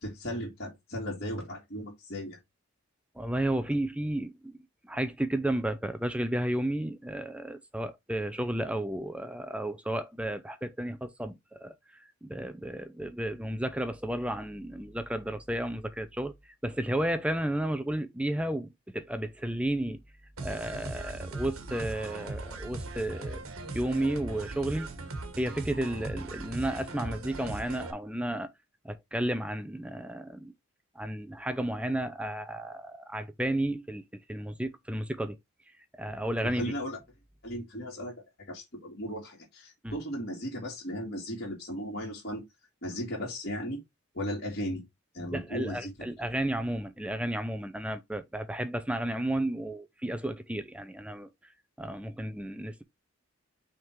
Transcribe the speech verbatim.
تتسلي بتاع تتسلى ازاي وتعدي يومك ازاي يعني؟ والله هو في في حاجات كتير جدا ب- ب- بشغل بيها يومي، آه، سواء بشغل او او سواء ب- بحاجات تانية خاصة ب- ب- ب- ب- بمذاكرة، بس بره عن المذاكرة الدراسية أو مذاكرة شغل. بس الهواية فعلا إن أنا مشغول بيها وبتبقى بتسليني آه، وسط آه، وسط يومي وشغلي. هي فكرة ال- ال- إن أنا أسمع مزيكا معينة، أو إن أنا أتكلم عن آه، عن حاجة معينة آه، عجباني في ال- في الموسيقى في الموسيقى دي، آه، أو طب الأغاني خليني دي. اقول لك، خليني خليني اسالك على حاجه عشان تبقى الامور واضحه يعني. م. تقصد المزيكا بس اللي هي المزيكا اللي بيسموها ماينس واحد، مزيكا بس يعني، ولا الاغاني؟ يعني لما لا، بتقول الأغ- مزيكا الاغاني. الأغاني عموما، الأغاني عموما أنا ب- ب- بحب أسمع أغاني عموما، وفي أذواق كتير يعني. أنا آه، ممكن نسمع.